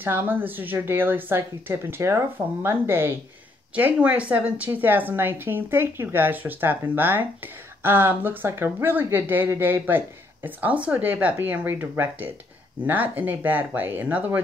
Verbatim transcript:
Tomlin. This is your daily psychic tip and tarot for Monday, January seventh, two thousand nineteen. Thank you guys for stopping by. Um, looks like a really good day today, but it's also a day about being redirected, not in a bad way. In other words,